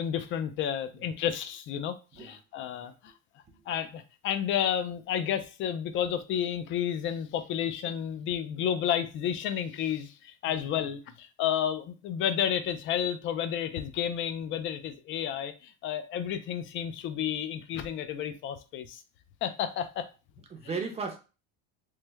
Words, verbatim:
different uh, interests, you know. uh, and and um, I guess uh, because of the increase in population, the globalization increase as well, uh, whether it is health or whether it is gaming, whether it is A I, uh, everything seems to be increasing at a very fast pace. Very fast.